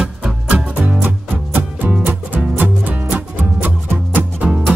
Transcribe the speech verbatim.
(no speech)